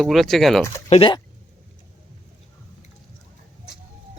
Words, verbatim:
ঘুরাচ্ছে কেন? ওই দেখ